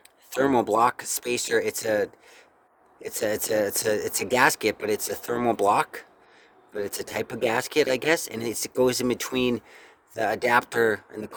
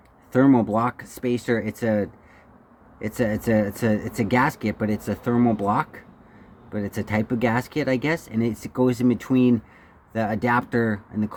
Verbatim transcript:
Thermoblock spacer. It's a it's a it's a it's a it's a gasket, but it's a Thermoblock, but it's a type of gasket, I guess, and it's, it goes in between the adapter and the